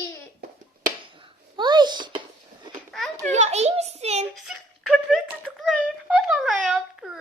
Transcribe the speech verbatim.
Ay. Anne. Ya iyi misin? Köpeği tutuklayın. O bana yaptı.